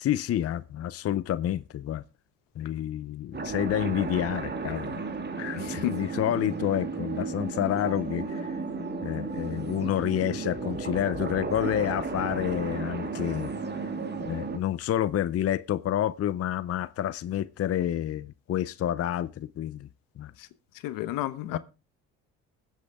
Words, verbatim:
Sì, sì, a- assolutamente, guarda. E sei da invidiare, cavolo. Cioè, di solito, ecco, è abbastanza raro che eh, eh, uno riesce a conciliare tutte le cose e a fare anche, eh, non solo per diletto proprio, ma, ma a trasmettere questo ad altri, quindi. Ma- Sì, sì, è vero, no, ma